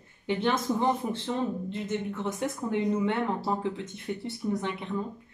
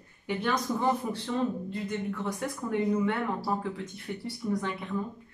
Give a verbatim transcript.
Et bien souvent en fonction du début de grossesse qu'on a eu nous-mêmes en tant que petits fœtus qui nous incarnons.